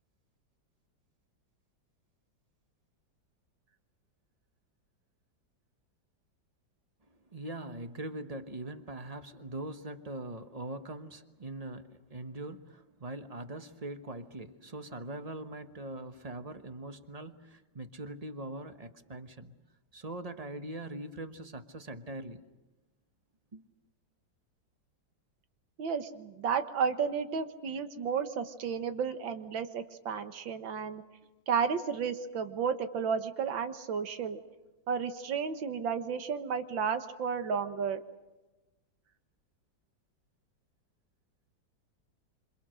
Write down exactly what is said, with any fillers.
Yeah, I agree with that. Even perhaps those that uh, overcomes in uh, endure while others fade quietly. So survival might uh, favor emotional maturity over expansion. So that idea reframes the success entirely. Yes, that alternative feels more sustainable and less expansion and carries risk, uh, both ecological and social. A restrained civilization might last for longer.